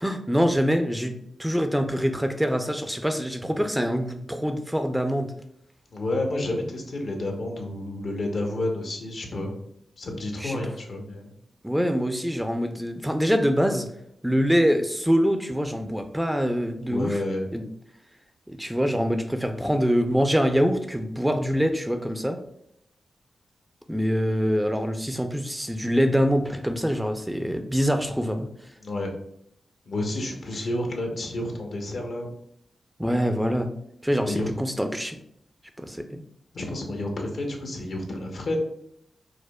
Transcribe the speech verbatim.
Non, jamais. J'ai toujours été un peu rétractaire à ça. Genre, je sais pas, j'ai trop peur que ça ait un goût trop fort d'amande. Ouais, moi j'ai jamais testé le lait d'amande ou le lait d'avoine aussi, je sais pas. Ça me dit Je trop sais pas. rien, tu vois, mais. Ouais, moi aussi, genre en mode. euh, Enfin, déjà de base, le lait solo, tu vois, j'en bois pas euh, de ouf. Ouais, Et, et tu vois, genre en mode, je préfère prendre, euh, manger un yaourt que boire du lait, tu vois, comme ça. Mais euh, alors, le six en plus, si c'est du lait d'amande pris comme ça, genre, c'est bizarre, je trouve, hein. ouais. Moi aussi je suis plus yaourt là, petit yaourt en dessert là. Ouais, voilà. Tu vois, genre, Mon c'est plus yaourt. consistant. Puis, je je sais pas, c'est. Je pense que mon yaourt préféré, du coup, c'est yaourt à la fraise.